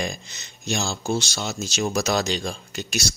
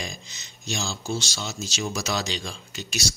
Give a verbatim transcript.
यहाँ आपको साथ नीचे वो बता देगा कि किस